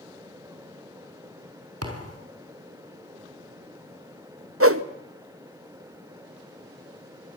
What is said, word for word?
(no speech)